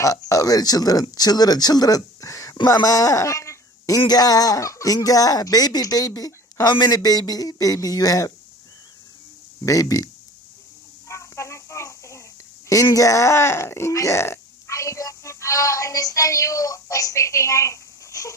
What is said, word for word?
Ver çıldırın. Çıldırın çıldırın. Mama. Inga. Inga. Baby baby. How many baby? Baby you have? Baby. Inga. Inga. I don't uh, understand you speaking.